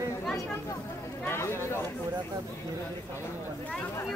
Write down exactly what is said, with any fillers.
पूरा का धीरे धीरे